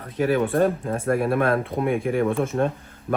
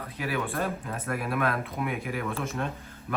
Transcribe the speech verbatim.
kerak bo'lsa, sizlarga nimaning tuxumi kerak bo'lsa, shuni